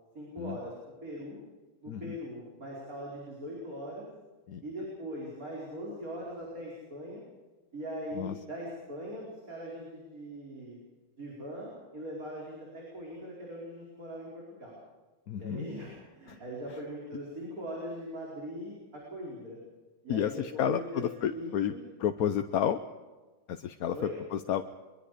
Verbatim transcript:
cinco horas para o Peru, no uhum. Peru mais escala de dezoito horas, e... e depois mais doze horas até a Espanha, e aí Nossa. da Espanha buscaram a gente de, de van e levaram a gente até Coimbra, que era onde a gente morava em Portugal. Uhum. E aí, aí já foi muito cinco horas de Madrid a Coimbra. E, e essa escala toda foi, foi proposital? Essa escala foi, foi proposital?